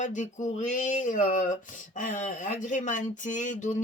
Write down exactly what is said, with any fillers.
décorer, euh, agrémenter, donner